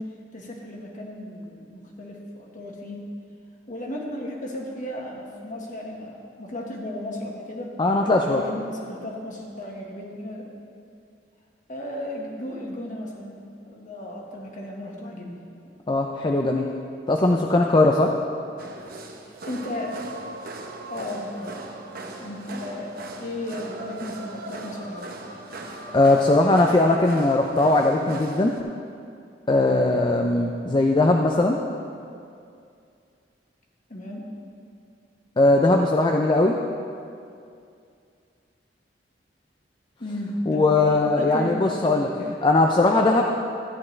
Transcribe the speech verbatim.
تسافر لمكان مختلف وتقعد فيه. والأماكن اللي بحب أسافر فيها في مصر يعني ما ما طلعتش بره مصر قبل كده. اه انا طلعت برضه. آه، سافرتها في مصر بتاع عجبتني. آه، الجو الجونة مثلا، ده أكتر مكان يعني رحت وعجبني. اه حلو جميل. انت اصلا من سكان القاهره صح؟ أنت آه، أنت إيه الأماكن مثلا اللي رحتها مثلا بره؟ آه بصراحه انا في اماكن رحتها وعجبتني جدا. آم، زي دهب مثلا. تمام. آه دهب بصراحه جميله قوي. امم طب إيه ويعني أكتر بص هقول لك، انا بصراحه دهب